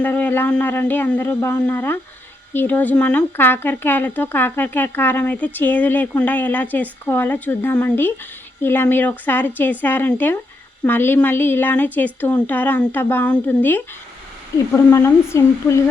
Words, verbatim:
అందరూ ఎలా ఉన్నారండి? అందరూ బాగున్నారా? ఈరోజు మనం కాకరకాయలతో కాకరకాయ కారం అయితే చేదు లేకుండా ఎలా చేసుకోవాలో చూద్దామండి. ఇలా మీరు ఒకసారి చేశారంటే మళ్ళీ మళ్ళీ ఇలానే చేస్తూ ఉంటారు, అంత బాగుంటుంది. ఇప్పుడు మనం సింపుల్గా